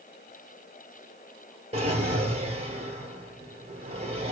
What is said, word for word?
(no speech)